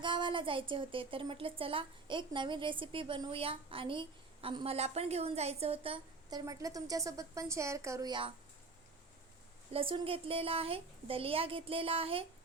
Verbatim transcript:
गावाला जायचे होते, तर म्हटलं चला एक नवीन रेसिपी बनवूया आणि मला पण घेऊन जायचं होतं, तर म्हटलं तुमच्यासोबत पण शेअर करूया. लसूण घेतलेला आहे, दलिया घेतलेला आहे,